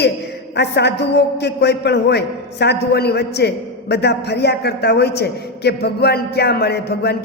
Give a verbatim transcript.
આ સાધુઓ કે કોઈ પણ હોય, સાધુઓની વચ્ચે બધા ફર્યા કરતા હોય છે કે ભગવાન ક્યાં મળે, ભગવાન